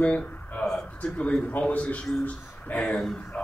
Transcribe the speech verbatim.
uh, particularly the homeless issues and uh,